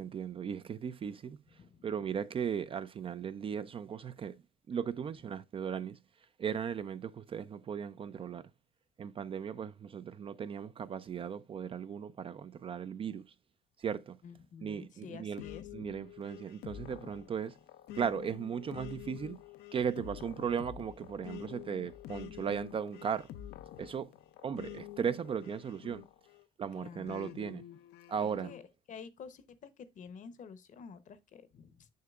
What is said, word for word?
entiendo. Y es que es difícil, pero mira que al final del día son cosas que, lo que tú mencionaste, Doranis, eran elementos que ustedes no podían controlar. En pandemia, pues nosotros no teníamos capacidad o poder alguno para controlar el virus, ¿cierto? Ujú, Ni, sí, ni, así el- es. ni la influencia. Entonces, de pronto es, claro, es mucho más difícil que que te pasó un problema como que, por ejemplo, se te ponchó la llanta de un carro. Eso, hombre, estresa, pero tiene solución. La muerte no Claro. lo tiene. Es Ahora, que, que hay cositas que tienen solución, otras que